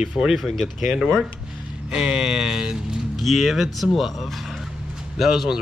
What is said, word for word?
forty if we can get the can to work and give it some love. Those ones